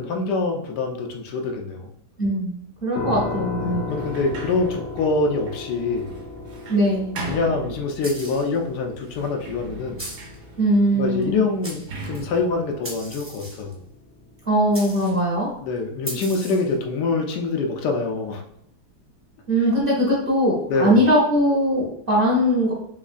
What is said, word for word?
환경 부담도 좀 줄어들겠네요. 음. 그럴 것 같아요. 그럼 근데 그런 조건이 없이 네. 그냥 음식물 쓰레기와 일회용 봉사는 둘 중 하나 비교하면은 뭔가 이제 음. 일회용 좀 사용하는 게 더 안 좋을 것 같아요. 어 그런가요? 네. 왜냐면 음식물 쓰레기 이제 동물 친구들이 먹잖아요. 음 근데 그게 또 네. 아니라고 말하는 것